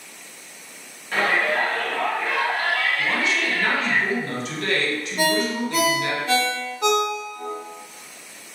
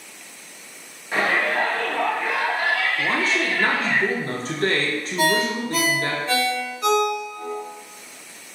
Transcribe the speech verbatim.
Why should it not be bold enough today to resolutely condemn